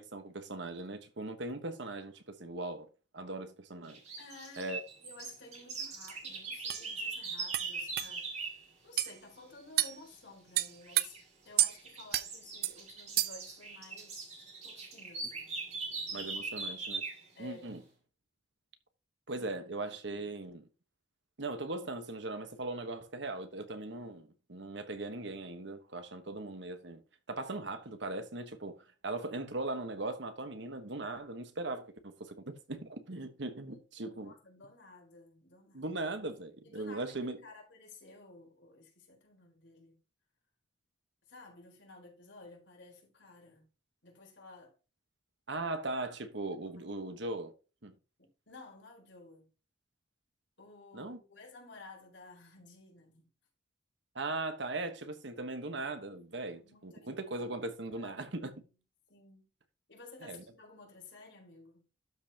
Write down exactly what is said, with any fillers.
com o personagem, né? Tipo, não tem um personagem, tipo assim, uau, adoro esse personagem. É, é... eu acho que tem muito rápido, não sei, não sei se é rápido, tá... não sei, tá faltando emoção pra mim, mas eu acho que falar que esse último episódio foi mais pouquinho, assim. Mais emocionante, né? É. Hum, hum. Pois é, eu achei... Não, eu tô gostando, assim, no geral, mas você falou um negócio que é real. Eu, eu também não, não me apeguei a ninguém ainda. Tô achando todo mundo meio assim... Tá passando rápido, parece, né? Tipo, ela entrou lá no negócio, matou a menina do nada. Não esperava que aquilo fosse acontecer. Tipo... Nossa, do nada, do nada. Do nada, velho. Eu nada, achei meio... O cara apareceu... Eu esqueci até o nome dele. Sabe, no final do episódio aparece o cara. Depois que ela... Ah, tá. Tipo, o, o, o Joe? Hum. Não, não é o Joe. O, não? O ex-namorado da Dina. Ah, tá. É, tipo assim, também do nada, velho. Tipo, muita, muita coisa acontecendo do nada. Sim. E você tá é. assistindo alguma outra série, amigo?